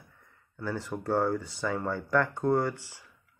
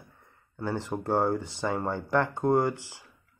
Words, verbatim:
and then this will go the same way backwards.